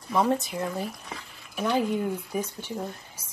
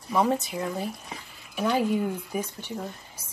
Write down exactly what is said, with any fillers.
momentarily. And I use this particular